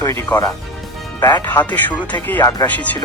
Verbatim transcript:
তৈরি করা। ব্যাট হাতে শুরু থেকেই আগ্রাসী ছিল